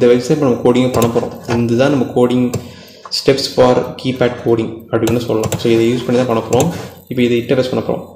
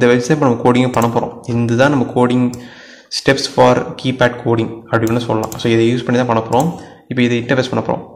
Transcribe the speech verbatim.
இதை வச்சு இப்போ நம்ம கோடிங் பண்ண போகிறோம். இதுதான் நம்ம coding steps for keypad coding அப்படின்னு சொல்லலாம். ஸோ இதை யூஸ் பண்ணி தான் பண்ண போகிறோம். இப்போ இதை இன்டர்ஃபேஸ் பண்ண போகிறோம்.